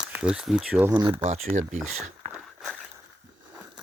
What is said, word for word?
Щось нічого не бачу я більше.